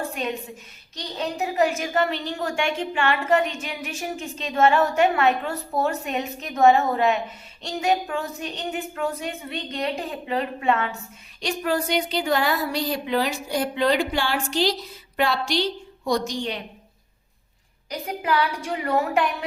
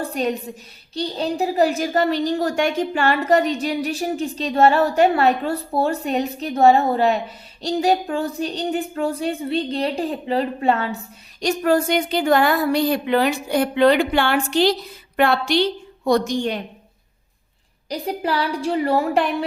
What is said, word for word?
Sales कि anther culture का meaning होता है कि प्लांट का रिजेनरेशन किसके द्वारा होता है, माइक्रोस्पोर सेल्स के द्वारा हो रहा है। In the process in this process we get haploid plants, इस प्रोसेस के द्वारा हमें हेप्लॉइड हेप्लॉइड प्लांट्स की प्राप्ति होती है। ऐसे प्लांट जो लॉन्ग टाइम में